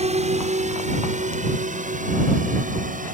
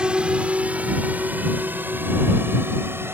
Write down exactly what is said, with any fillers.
(no speech)